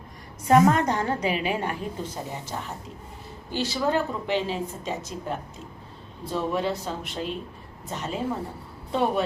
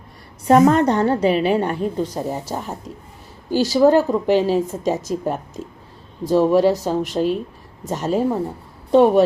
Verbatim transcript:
समाधान देणे नाही दुसऱ्याच्या हाती, ईश्वर कृपेनेच त्याची प्राप्ती. जोवर संशयी झाले मन तोवर